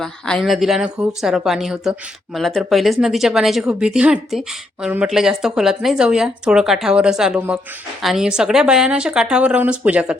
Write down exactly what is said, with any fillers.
आणि नदीला ना खूप सारं पाणी होतं. मला तर पहिलेच नदीच्या पाण्याची खूप भीती वाटते, म्हणून म्हटलं जास्त खोलात नाही जाऊया, थोडं काठावरच आलो मग. आणि सगळ्या बायांना अशा काठावर राहूनच पूजा करतात.